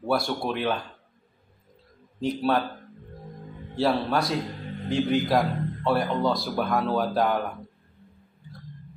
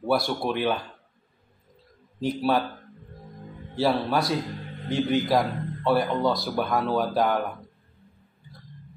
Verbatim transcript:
wasyukurilah nikmat yang masih diberikan oleh Allah Subhanahu wa Ta'ala.